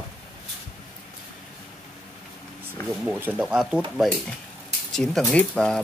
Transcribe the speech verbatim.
Sử dụng bộ chuyển động Atus bảy chín tầng lip và